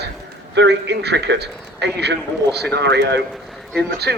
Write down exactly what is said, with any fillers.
very intricate Asian war scenario in the two